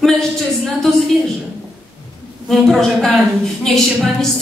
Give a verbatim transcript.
Mężczyzna to zwierzę. Proszę pani, niech się pani